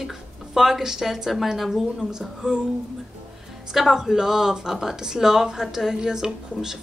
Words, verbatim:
vorgestellt, so in meiner Wohnung, so Home. Es gab auch Love, aber das Love hatte hier so komische